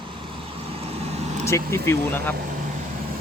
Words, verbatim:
เช็คที่ฟิวนะครับ